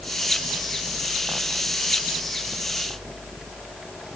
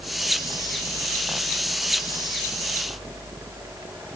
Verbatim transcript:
(no speech)